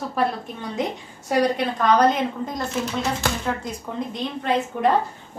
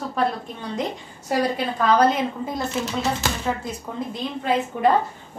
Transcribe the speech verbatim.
Super looking ఉంది. So ఎవరికైనా కావాలి అనుకుంటే ఇలా సింపుల్గా స్క్రీన్ షాట్ తీసుకోండి. దీని ప్రైస్ కూడా